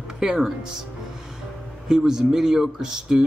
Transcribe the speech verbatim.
parents. He was a mediocre student.